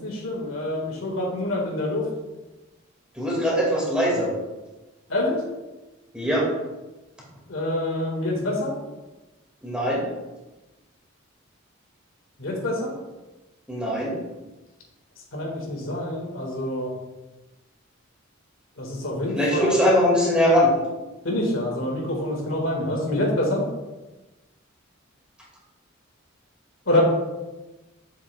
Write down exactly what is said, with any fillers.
Nicht schlimm, ich war gerade einen Monat in der Luft. Du bist gerade etwas leiser. Ehrlich? Ja. Ähm, jetzt besser? Nein. Jetzt besser? Nein. Das kann eigentlich nicht sein, also... Das ist auf jeden Fall... Vielleicht rückst du einfach ein bisschen näher ran. Bin ich ja, also mein Mikrofon ist genau bei mir. Hörst du mich jetzt besser? Oder?